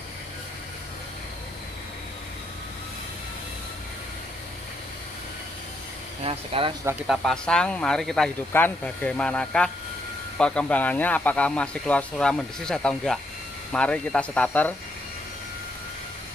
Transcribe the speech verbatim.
Nah, sekarang sudah kita pasang, mari kita hidupkan bagaimanakah perkembangannya, apakah masih keluar suara mendesis atau enggak. Mari kita starter.